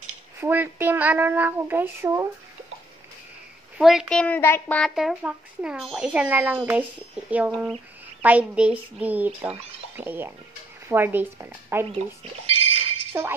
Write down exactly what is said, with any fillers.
Full team ano na ako guys, so. Full team Dark Matter Fox na ako. Isa na lang guys, yung five days dito. Ayan. four days pala. five days. So,